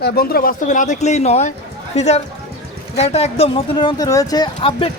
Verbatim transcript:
বন্ধুরা বাস্তবে না দেখলেই নয়, ফিচার গাড়িটা একদম নতুনের অন্তে রয়েছে, আপডেট